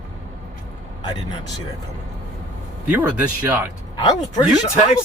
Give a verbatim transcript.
I did not see that coming. You were this shocked. I was pretty shocked. You text